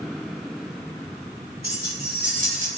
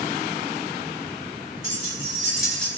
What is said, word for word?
(no speech)